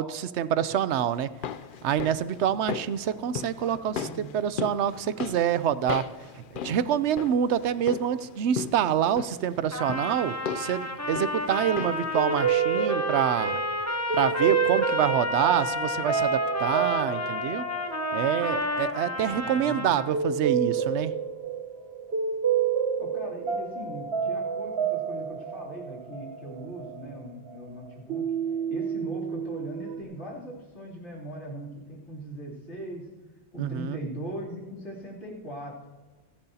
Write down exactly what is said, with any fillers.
do sistema operacional, né? Aí nessa Virtual Machine você consegue colocar o sistema operacional que você quiser rodar. Te recomendo muito, até mesmo antes de instalar o sistema operacional, você executar ele numa Virtual Machine para para ver como que vai rodar, se você vai se adaptar, entendeu? É, é, é até recomendável fazer isso, né? Cara, e assim, de acordo com essas coisas que eu te falei, né, que, que eu uso, né, o meu notebook, esse novo que eu tô olhando, ele tem várias opções de memória RAM, que tem com dezesseis, com uhum. trinta e dois e com sessenta e quatro.